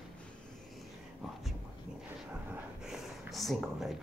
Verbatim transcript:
Ótimo. Single leg